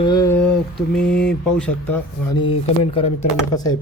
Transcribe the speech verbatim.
तुम्ही पाहू शकता आणि कमेंट करा मित्रांनो कसा आहे